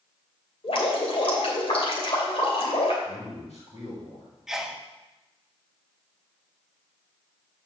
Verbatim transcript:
Ooh, squeal more.